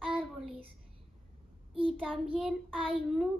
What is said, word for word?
árboles y también hay muchos